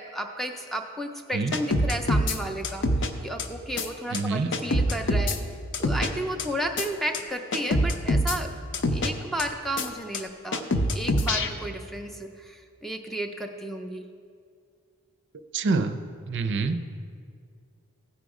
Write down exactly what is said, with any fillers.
आपका एक आपको हुँ। एक्सप्रेशन दिख रहा है सामने वाले का कि अ, ओके वो थोड़ा हुँ, सॉरी हुँ। फ़ील कर रहा है। तो आई थिंक वो थोड़ा तो इम्पैक्ट करती है बट ऐसा एक बार का मुझे नहीं लगता। एक बार में कोई डिफ़रेंस ये क्रिएट करती होंगी। अच्छा। हुँ, हुँ।